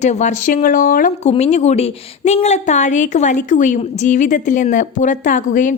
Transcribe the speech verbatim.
വർഷങ്ങളോളം കുമിഞ്ഞുകൂടി നിങ്ങളെ താഴേക്ക് വലിക്കുകയും ജീവിതത്തിൽ നിന്ന് പുറത്താക്കുകയും